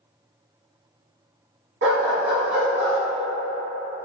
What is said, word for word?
(no speech)